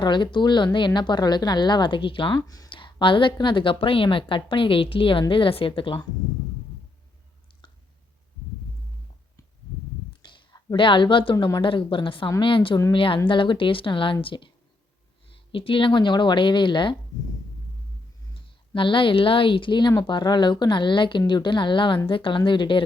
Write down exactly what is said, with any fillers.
அளவுக்கு தூளில் வந்து எண்ணெய் போடுற அளவுக்கு நல்லா வதக்கிக்கலாம். வதக்குனதுக்கப்புறம் நம்ம கட் பண்ணியிருக்க இட்லியை வந்து இதில் சேர்த்துக்கலாம். அப்படியே அல்வா துண்டு மட்டும் இருக்குது பாருங்கள், செம்மையாக இருந்துச்சு உண்மையிலேயே. அந்தளவுக்கு டேஸ்ட் நல்லா இருந்துச்சு. இட்லிலாம் கொஞ்சம் கூட உடையவே இல்லை. நல்லா எல்லா இட்லியும் நம்ம படுற அளவுக்கு நல்லா கிண்டி விட்டு நல்லா வந்து கலந்து விட்டுட்டே